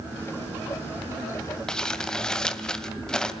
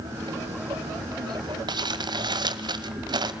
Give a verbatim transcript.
(no speech)